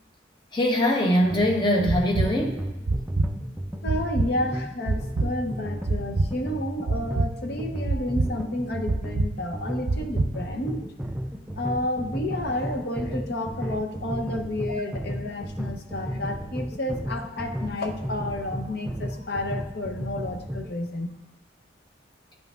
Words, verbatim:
Hey, hi, I'm doing good. How you doing? Uh, yeah, that's good. But uh, you know, uh, today we are doing something a different, uh, a little different. Uh, we are going to talk about all the weird, irrational stuff that keeps us up at night or uh, makes us parrot for no logical reason.